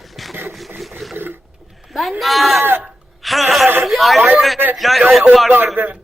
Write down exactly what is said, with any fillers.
Ben de. Hayır. Yani ok vardı.